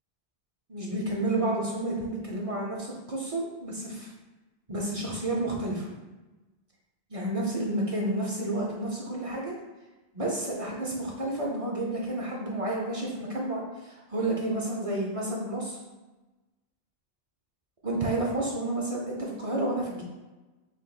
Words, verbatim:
مش بيكملوا بعض بس هما الاتنين بيتكلموا عن نفس القصة بس في بس شخصيات مختلفة، يعني نفس المكان ونفس الوقت ونفس كل حاجة بس الأحداث مختلفة. إن هو جايب لك هنا حد معين ماشي في مكان معين، هقول لك إيه مثلا زي مثلا مصر، وأنت هنا في مصر وأنا مثلا أنت في القاهرة وأنا في الجيزة،